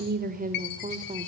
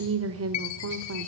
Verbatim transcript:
Lindo, redondo, ponto.